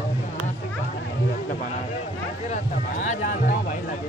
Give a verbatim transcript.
बना जानता हूँ भाई लगे